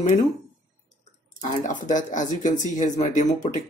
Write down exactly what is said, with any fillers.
menu, and after that, as you can see, here is my demo protect